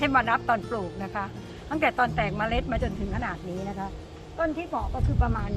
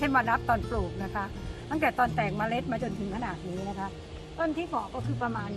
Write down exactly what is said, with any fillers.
ให้มานับตอนปลูกนะคะตั้งแต่ตอนแตกเมล็ดมาจนถึงขนาดนี้นะคะต้นที่เหมาะก็คือประมาณ